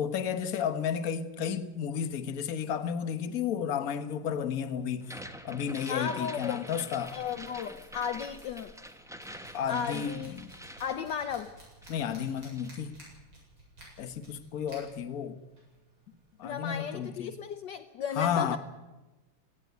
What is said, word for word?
होता क्या है, जैसे अब मैंने कई कई मूवीज देखी, जैसे एक आपने वो देखी थी, वो रामायण के ऊपर बनी है मूवी, अभी नई आई हाँ थी, क्या नाम था उसका? अ, अ, वो आदि अ, आदि। आदि आदि मानव। नहीं, आदि मानव नहीं थी, ऐसी कुछ कोई और थी वो। आदि मानव रामायण तो ही नहीं तो थी थी। इसमें जिसमें लड़का था। हाँ,